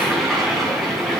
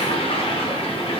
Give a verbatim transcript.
(no speech)